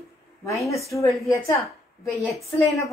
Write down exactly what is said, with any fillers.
Minus two எழுதியாச்சா. இப்போ எக்ஸில் என்ன